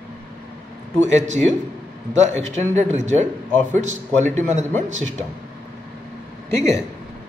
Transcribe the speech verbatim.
to achieve the extended result of its quality management system. ठीक है.